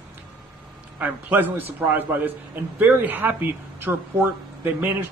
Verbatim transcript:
I'm pleasantly surprised by this and very happy to report they managed